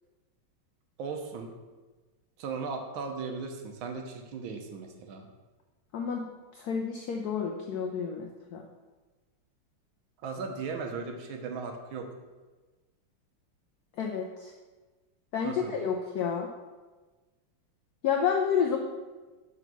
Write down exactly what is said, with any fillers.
Olsun. Sen ona aptal diyebilirsin. Sen de çirkin değilsin mesela. Ama söylediği şey doğru. Kiloluyum mesela. Azra diyemez, öyle bir şey deme hakkı yok. Evet. Hı Bence de hı. yok ya. Ya ben böyle